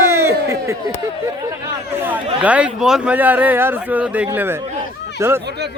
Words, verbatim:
Guys बहुत मजा आ रहा है यार, इसको तो देखने में। चलो